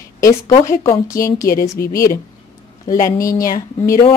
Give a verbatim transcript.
Escoge con quién quieres vivir. La niña miró